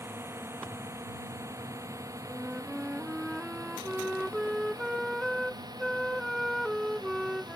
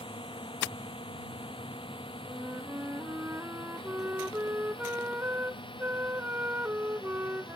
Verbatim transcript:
(no speech)